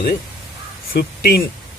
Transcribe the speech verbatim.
fifteen